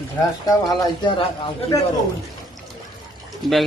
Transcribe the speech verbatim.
ঘাসটা ভালো আছে আর